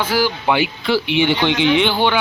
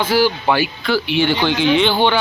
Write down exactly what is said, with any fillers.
bike ये देखो, ये हो रहा